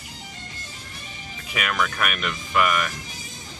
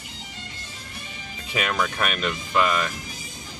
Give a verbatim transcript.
the camera kind of uh,